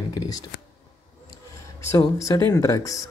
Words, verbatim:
increased. So certain drugs